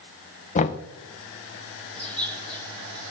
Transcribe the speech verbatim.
(no speech)